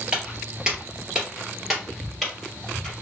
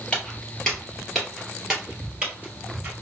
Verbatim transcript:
(no speech)